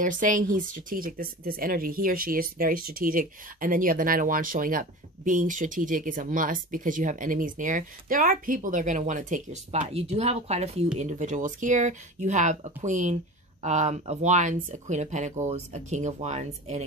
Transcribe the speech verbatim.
They're saying he's strategic, this, this energy. He or she is very strategic. And then you have the Knight of Wands showing up. Being strategic is a must because you have enemies near. There are people that are going to want to take your spot. You do have quite a few individuals here. You have a Queen um, of Wands, a Queen of Pentacles, a King of Wands, and a